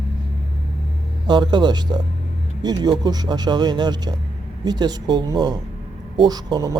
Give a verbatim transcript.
Arkadaşlar, bir yokuş aşağı inerken vites kolunu boş konuma